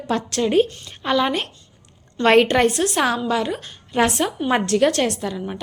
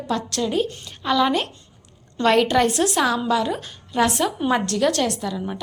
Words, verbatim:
పచ్చడి, అలానే white rice, sambar, రసం, మజ్జిగ చేస్తారనమాట.